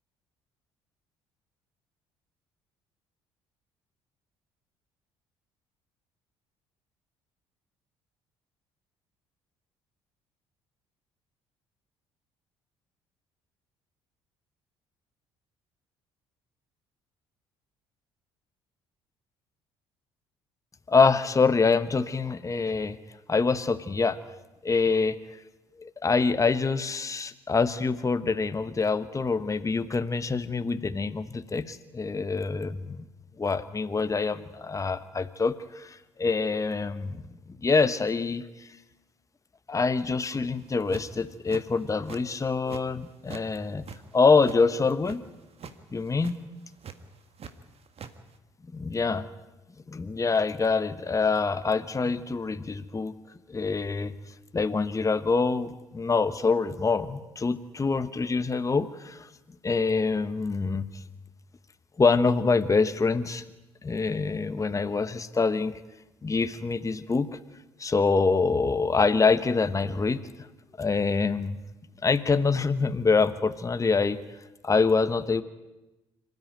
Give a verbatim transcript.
Ah, sorry, I am talking. Uh, I was talking. Yeah. Uh, I I just ask you for the name of the author, or maybe you can message me with the name of the text. Uh, what meanwhile I am uh, I talk. Um, yes, I I just feel interested uh, for that reason. Uh, oh, George Orwell, you mean? Yeah, yeah, I got it. Uh, I tried to read this book uh, like one year ago. No, sorry, more two, two or three years ago. Um, One of my best friends, uh, when I was studying, gave me this book, so I like it and I read. Um, I cannot remember, unfortunately. I I was not able